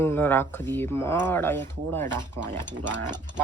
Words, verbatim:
ਰੱਖ ਦਈਏ ਮਾੜਾ ਜਿਹਾ ਥੋੜਾ ਜਿਹਾ ਡਾਕਾ ਜਿਹਾ ਪੂਰਾ